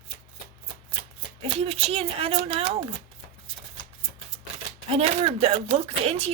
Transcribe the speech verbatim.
If he was cheating, I don't know. I never looked into